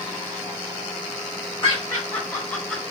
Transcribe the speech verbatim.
(no speech)